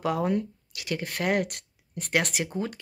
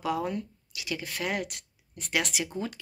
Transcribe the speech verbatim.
bauen, die dir gefällt, in der es dir gut